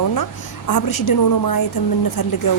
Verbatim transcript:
እና አብርሽ ድኖ ነው ማየት የምንፈልገው።